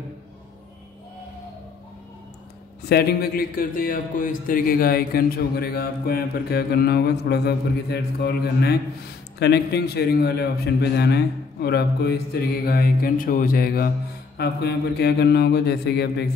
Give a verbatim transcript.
Setting पे click करते ही आपको इस तरीके का आइकन शो करेगा। आपको यहाँ पर क्या करना होगा, थोड़ा सा ऊपर की साइड स्क्रॉल करना है, कनेक्टिंग शेयरिंग वाले ऑप्शन पे जाना है और आपको इस तरीके का आइकन शो हो जाएगा। आपको यहाँ पर क्या करना होगा, जैसे कि आप देख